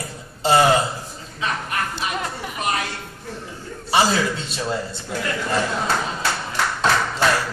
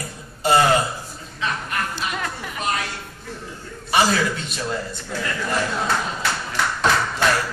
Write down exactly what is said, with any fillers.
Uh, I'm here to beat your ass, bro. Like, like